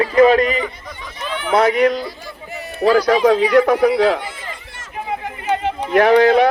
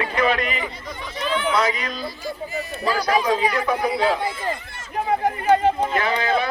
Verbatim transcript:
विठेवाडी मागील वर्षाचा विजेता संघ यावेळेला